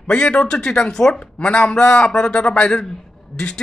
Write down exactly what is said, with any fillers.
ভাই এটা হচ্ছে চিটাং ফোর্ট, মানে আমরা আপনারা যারা বাইরের ডিস্ট্রিক্ট